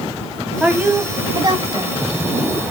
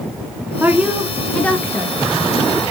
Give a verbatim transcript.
Are you a doctor?